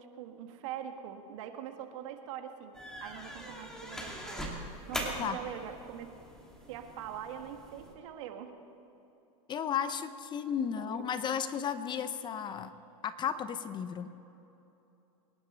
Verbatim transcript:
tipo, um férico. Daí começou toda a história, assim. Aí não vou contar mais pra você. Não sei se já leu, já comecei a falar e eu nem sei se você já leu. Eu acho que não, mas eu acho que eu já vi essa a capa desse livro.